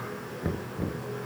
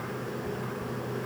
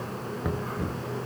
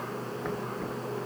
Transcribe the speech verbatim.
(no speech)